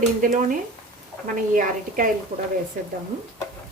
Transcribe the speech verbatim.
ఇందులోనే మన ఈ అరటికాయలు కూడా వేసేద్దాము.